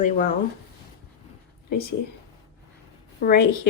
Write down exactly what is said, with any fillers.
really well. Let me see. Right